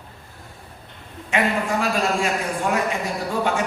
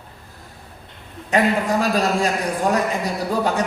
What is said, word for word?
N pertama dengan minyak Chevrolet, N yang kedua pakai